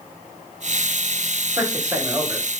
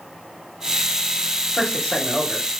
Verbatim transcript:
First excitement over.